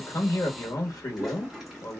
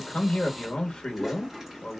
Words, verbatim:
come here of your own free will, or